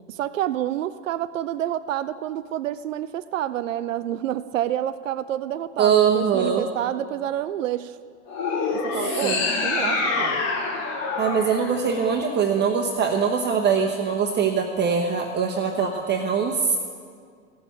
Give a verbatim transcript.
Só que a Bloom não ficava toda derrotada quando o poder se manifestava, né? Na, na série ela ficava toda derrotada. Uhum. Quando se manifestava, depois ela era um leixo. Aí você fala, pô, sem graça, cara. Ah, mas eu não gostei de um monte de coisa. Eu não gostava, eu não gostava da Aisha, eu não gostei da Terra. Eu achava aquela Terra uns